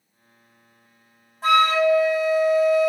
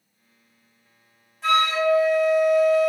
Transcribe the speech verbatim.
(no speech)